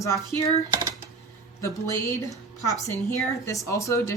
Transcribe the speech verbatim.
off here. The blade pops in here. This also